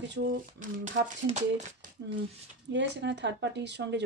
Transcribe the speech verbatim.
কিছু ভাবছেন যে ইয়ে সেখানে থার্ড পার্টির সঙ্গে